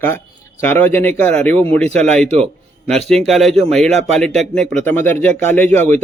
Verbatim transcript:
ಕ ಸಾರ್ವಜನಿಕ ಅರಿವು ಮೂಡಿಸಲಾಯಿತು. ನರ್ಸಿಂಗ್ ಕಾಲೇಜು, ಮಹಿಳಾ ಪಾಲಿಟೆಕ್ನಿಕ್, ಪ್ರಥಮ ದರ್ಜೆ ಕಾಲೇಜು ಹಾಗೂ